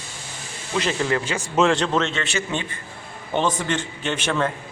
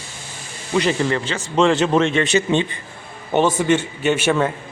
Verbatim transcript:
Bu şekilde yapacağız. Böylece burayı gevşetmeyip olası bir gevşeme